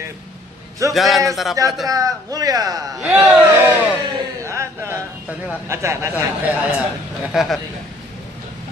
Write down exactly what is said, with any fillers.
Sukses, jalan antara sejahtera mulia. Yeay. Ada. Aca, aca.